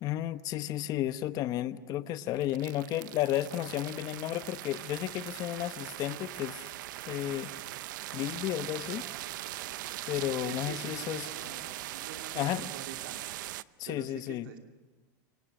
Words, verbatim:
Mm, sí, sí, sí, eso también creo que estaba leyendo y no que la verdad desconocía muy bien el nombre porque yo sé que ellos tienen un asistente que es eh, Billy o algo así, pero no sé si eso es... Ajá, sí, sí, sí.